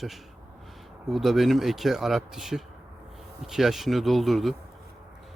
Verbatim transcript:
Bu da benim Eke Arap dişi. iki yaşını doldurdu.